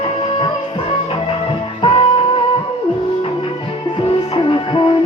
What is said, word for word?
你细数可